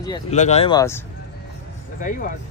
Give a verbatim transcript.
लगाए मास्क, लगाई मास्क।